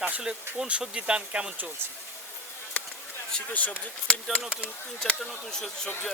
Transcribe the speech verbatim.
আসলে কোন সবজির দাম কেমন চলছে? শীতের সবজি তিনটা নতুন তিন চারটা নতুন সবজি